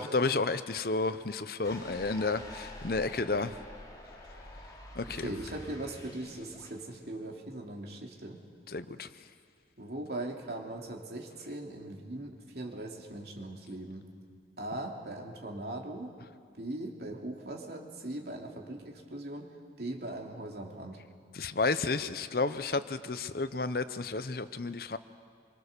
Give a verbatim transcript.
Da bin ich auch echt nicht so, nicht so firm ey, in, der, in der Ecke da. Okay. Ich habe hier was für dich, das ist jetzt nicht Geografie, sondern Geschichte. Sehr gut. Wobei kamen neunzehnhundertsechzehn in Wien vierunddreißig Menschen ums Leben? A. Bei einem Tornado, B. bei Hochwasser, C. bei einer Fabrikexplosion, D. bei einem Häuserbrand. Das weiß ich. Ich glaube, ich hatte das irgendwann letztens, ich weiß nicht, ob du mir die Frage